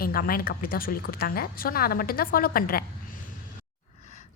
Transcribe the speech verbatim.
எங்கள் அம்மா எனக்கு அப்படி தான் சொல்லி கொடுத்தாங்க. ஸோ நான் அதை மட்டும்தான் ஃபாலோ பண்ணுறேன்.